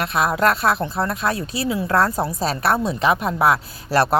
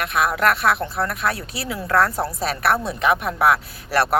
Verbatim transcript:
นะคะราคาของเขานะคะอยู่ที่ หนึ่งล้านสองแสนเก้าหมื่นเก้าพัน บาทแล้วก็